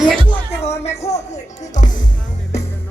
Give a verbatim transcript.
เห็นพวกแต่ว่าแม่โคคือคือตรง